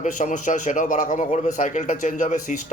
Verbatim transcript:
সমস্যা, সেটাও বাড়াকমা করবে, সাইকেলটা চেঞ্জ হবে, সিস্টেম